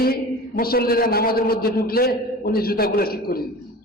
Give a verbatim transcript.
মুসল্লিরা নামাজের মধ্যে ঢুকলে উনি জুতাগুলো ঠিক করে দিতেন।